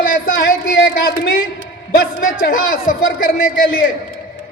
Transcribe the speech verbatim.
ऐसा है कि एक आदमी बस में चढ़ा सफर करने के लिए,